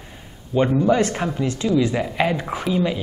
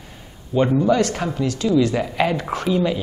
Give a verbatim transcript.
What most companies do is they add creamer